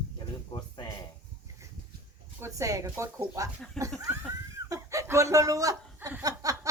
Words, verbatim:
อย่าลืมกดแชร์กดแชร์กับกดขุกอ่ะกดรัวๆ